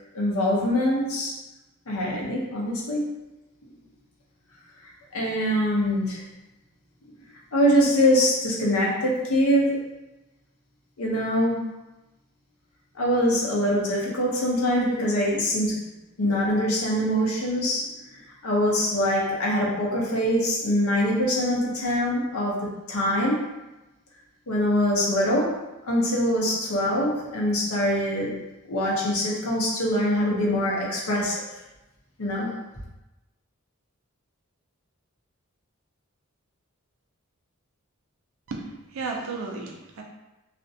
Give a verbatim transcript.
involvement. I had any, obviously. And I was just this disconnected kid, you know. I was a little difficult sometimes because I seemed to not understand emotions. I was like, I had a poker face ninety percent of the time, of the time when I was little until I was twelve and started watching sitcoms to learn how to be more expressive, you know? Yeah, totally.